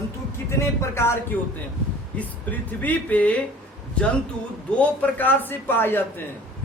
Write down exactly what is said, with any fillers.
जंतु कितने प्रकार के होते हैं? इस पृथ्वी पे जंतु दो प्रकार से पाए जाते हैं।